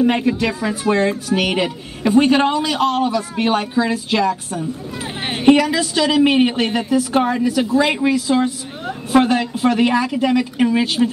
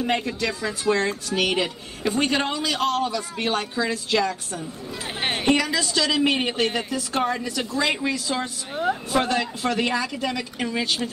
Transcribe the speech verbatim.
make a difference where it's needed. If we could only all of us be like Curtis Jackson. He understood immediately that this garden is a great resource for the for the academic enrichment